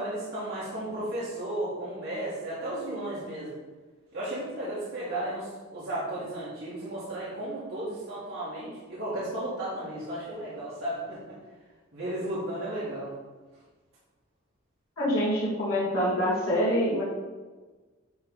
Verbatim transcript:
Eles estão mais como professor, como mestre, até os vilões mesmo. Eu achei muito legal eles pegarem os, os atores antigos e mostrarem como todos estão atualmente e colocar eles pra lutar também. Isso eu achei legal, sabe? Ver eles lutando é legal. A gente comentando da série,